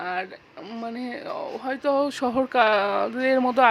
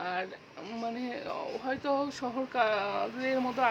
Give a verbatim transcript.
আর মানে হয়তো শহর কাদের মতো